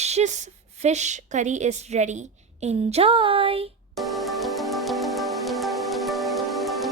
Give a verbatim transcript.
delicious fish curry is ready. Enjoy!